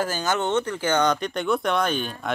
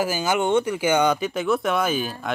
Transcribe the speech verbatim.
En algo útil que a ti te guste, va, y